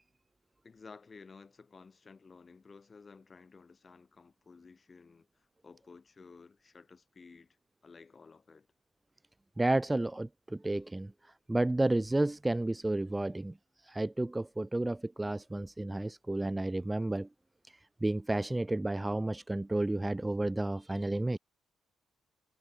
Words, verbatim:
Exactly, you know, it's a constant learning process. I'm trying to understand composition, aperture, shutter speed, I like all of it. That's a lot to take in, but the results can be so rewarding. I took a photography class once in high school, and I remember being fascinated by how much control you had over the final image.